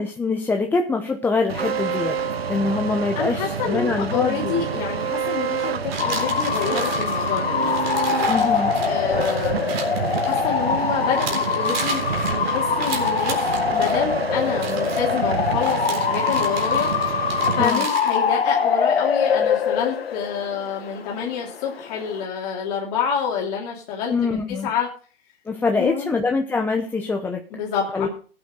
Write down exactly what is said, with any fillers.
إش إن الشركات مفروض تغيّر الحتّة ديّة، إن هُم ما أنا يبقاش حاسة إن كمان هُم عن بُعد already و يعني حاسة إن في شركات already غيّرت الموضوع ده. اهم. آآ حاسة إن هُم بدأوا already يحسّوا إن الناس ما دام أنا ملتزمة وباخلّص الحاجات اللي ورايا، فمش إمم. هيدقّق ورايا أوي أنا اشتغلت من تمانية الصبح ل لأربعة والّا أنا اشتغلت من إمم. تسعة ما فرقتش ما دام أنتِ عملتِ شغلِك، بالضبط. خل